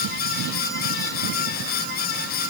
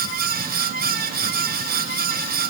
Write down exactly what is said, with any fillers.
(no speech)